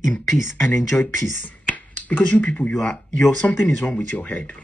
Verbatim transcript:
in peace and enjoy peace. Because you people, you are, your something is wrong with your head.